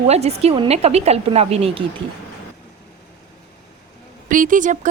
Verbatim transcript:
हुआ जिसकी उनने कभी कल्पना भी नहीं की थी। प्रीति जब